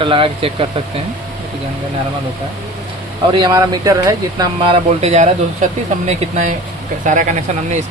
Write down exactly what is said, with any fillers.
लगा के चेक कर सकते हैं, जानते नॉर्मल होता है। और ये हमारा मीटर है, जितना हमारा वोल्टेज आ रहा है दो सौ छत्तीस, हमने कितना सारा कनेक्शन हमने